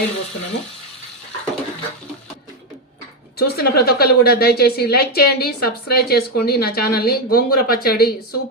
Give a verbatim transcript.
Oil పోస్తున్నాము. చూస్తున్న ప్రతి ఒక్కరు కూడా దయచేసి లైక్ చేయండి, సబ్స్క్రైబ్ చేసుకోండి నా ఛానల్ని. గోంగూర పచ్చడి సూప్